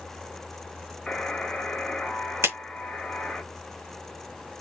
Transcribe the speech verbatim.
(no speech)